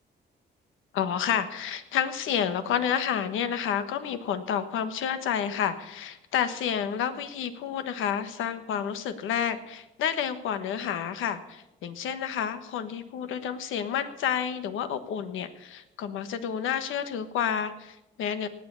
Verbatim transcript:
อ๋อค่ะทั้งเสียงแล้วก็เนื้อหาเนี่ยนะคะก็มีผลต่อความเชื่อใจค่ะแต่เสียงและวิธีพูดนะคะสร้างความรู้สึกแรกได้เร็วกว่าเนื้อหาค่ะอย่างเช่นนะคะคนที่พูดด้วยน้ำเสียงมั่นใจหรือว่าอบอุ่นเนี่ยก็มักจะดูน่าเชื่อถือกว่าแม้เนื้อ